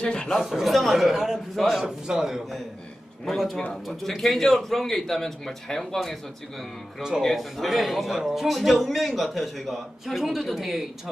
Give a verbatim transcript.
제일 잘 나왔어요. 불쌍하죠. 불쌍하네요. 네. 정말 좀, 좀, 좀 제 개인적으로 그런 게 있다면 정말 자연광에서 찍은 음, 그런 게 전 되게 진짜 운명인 것 같아요 저희가. 형 형들도 되게